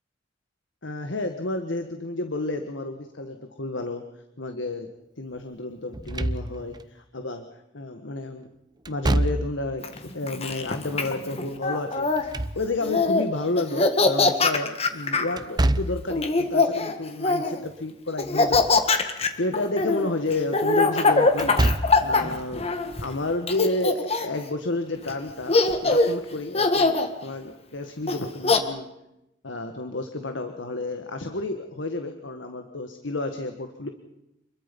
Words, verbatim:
আহ হ্যাঁ, তোমার যেহেতু তুমি যে বললে তোমার অফিস কালচারটা খুবই ভালো, তোমাকে তিন মাস অন্তর অন্তর ট্রেনিং হয়, আবার আহ, মানে মাঝে মাঝে তোমরা আহ, মানে আড্ডা মারার একটা খুব ভালো আছে, ওই থেকে আমার খুবই ভালো লাগলো। কারণ একটা ওয়ার্ক একটু দরকারি, তো তার সাথে একটু মাইন্ডসেটটা ফ্রি করা জরুরি। তো এটা দেখে মনে হয় যে তোমাদের অফিসে যেরকম আহ, আমার যে এক বছরের যে টার্মটা কমপ্লিট করি, তোমার সিভি দেবো, তুমি যদি আহ, তোমার বসকে পাঠাও তাহলে আশা করি হয়ে যাবে, কারণ আমার তো স্কিলও আছে, পোর্টফোলিও